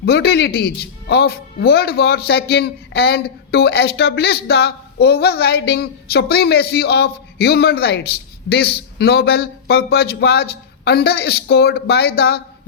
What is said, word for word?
brutalities of World War Two and to establish the overriding supremacy of human rights. This noble purpose was underscored by the